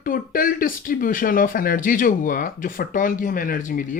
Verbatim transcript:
total distribution of energy जो हुआ, जो फोटॉन की हमें एनर्जी मिली है